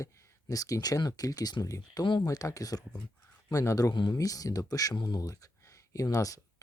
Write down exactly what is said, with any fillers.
нескінченну кількість нулів. Тому ми так і зробимо. Ми на другому місці допишемо нулик. І в нас